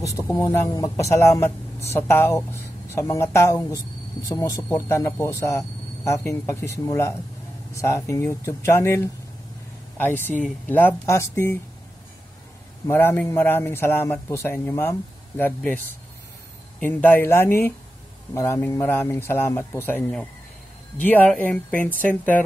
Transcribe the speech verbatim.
Gusto ko munang magpasalamat sa tao, sa mga taong gusto, sumusuporta na po sa aking pagsisimula sa aking YouTube channel. I C Love Asti. Maraming maraming salamat po sa inyo, ma'am. God bless. Inday Lani, maraming maraming salamat po sa inyo. G R M Paint Center